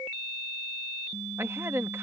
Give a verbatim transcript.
I had in